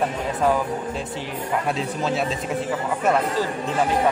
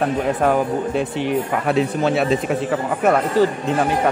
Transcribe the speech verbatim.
Tangguh Esa, Bu Desi, Pak Hadin semuanya ada sikap-sikap oke lah, itu dinamika.